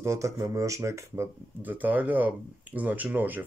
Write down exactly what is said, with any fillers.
dotaknemo još nekih detalja. Znači nož je